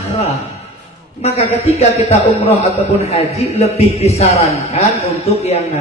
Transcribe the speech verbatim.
Maka ketika kita umroh ataupun haji lebih disarankan untuk yang